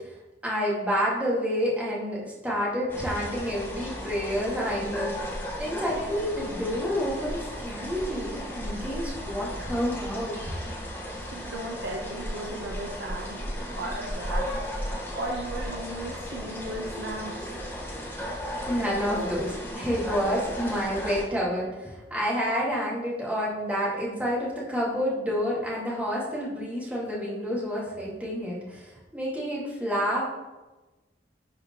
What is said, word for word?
I backed away and started chanting every prayer I know. Then suddenly the door opened slightly and guess what came out? Don't tell me it was another fan or or your own cereal snacks. None of those. It was my red towel. I had hanged it on that inside of the cupboard door, and the hostile breeze from the windows was hitting it, making it flap